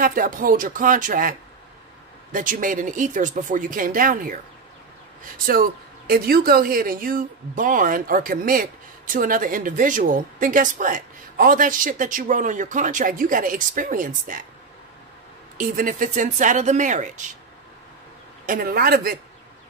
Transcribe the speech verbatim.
have to uphold your contract that you made in the ethers before you came down here. So if you go ahead and you bond or commit to another individual, then guess what? All that shit that you wrote on your contract, you got to experience that. Even if it's inside of the marriage. And a lot of it